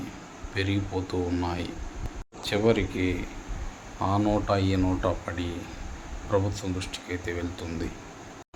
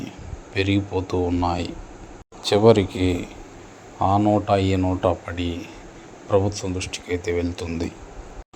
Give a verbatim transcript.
పెరిగిపోతూ ఉన్నాయి. చివరికి ఆ నోటా ఈ నోటా పడి ప్రభుత్వం దృష్టికి అయితే వెళ్తుంది.